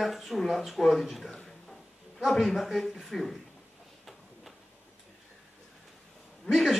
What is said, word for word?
sulla scuola digitale. La prima è il Friuli. Mica